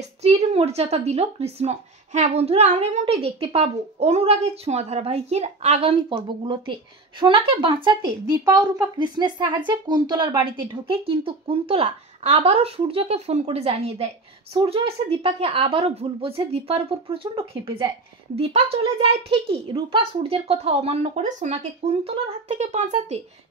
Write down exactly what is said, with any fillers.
স্ত্রীর মর্যাদা দিল কৃষ্ণ। হ্যাঁ বন্ধুরা, আমরা এমনটাই দেখতে পাবো অনুরাগের ছোঁয়া ধারাবাহিকের আগামী পর্বগুলোতে। সোনাকে বাঁচাতে দীপা ও রূপা কৃষ্ণের সাহায্যে কুন্তলার বাড়িতে ঢোকে, কিন্তু কুন্তলা আবারও সূর্যকে ফোন করে জানিয়ে দেয়। সূর্য এসে দীপাকে আবারও ভুল বোঝে, দীপার উপর প্রচন্ড খেপে যায়। দীপা চলে যায় ঠিকই, রূপা সূর্যের কথা অমান্য করে সোনাকে কুন্তলার হাত থেকে বাঁচাতে